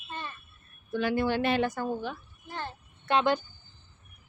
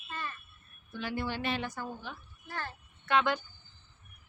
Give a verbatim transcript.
तुला निव न्यायला सांगू का? का बर?